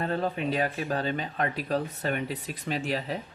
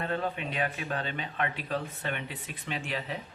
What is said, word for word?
general of India के बारे में आर्टिकल छिहत्तर में दिया है